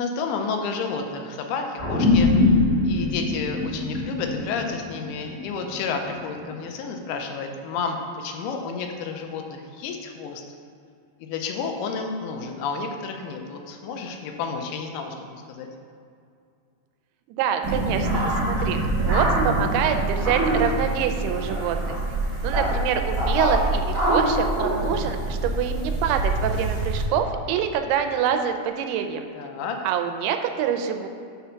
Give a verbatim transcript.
У нас дома много животных: собаки, кошки, и дети очень их любят, играются с ними. И вот вчера приходит ко мне сын и спрашивает: мам, почему у некоторых животных есть хвост, и для чего он им нужен, а у некоторых нет? Вот можешь мне помочь? Я не знала, что ему сказать. Да, конечно, смотри, хвост помогает держать равновесие у животных. Ну, например, у белок или кошек он нужен, чтобы им не падать во время прыжков или когда они лазают по деревьям. Так. А у некоторых животных